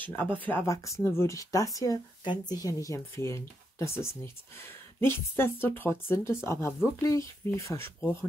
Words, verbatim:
Aber für Erwachsene würde ich das hier ganz sicher nicht empfehlen. Das ist nichts. Nichtsdestotrotz sind es aber wirklich, wie versprochen,